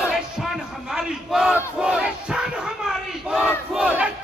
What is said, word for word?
शान हमारी, शान हमारी।